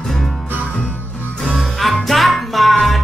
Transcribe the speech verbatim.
I got my